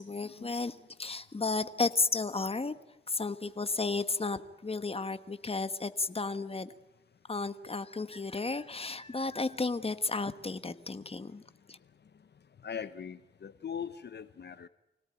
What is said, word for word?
work with, but it's still art. Some people say it's not really art because it's done with on a computer, but I think that's outdated thinking. I agree. The tool shouldn't matter.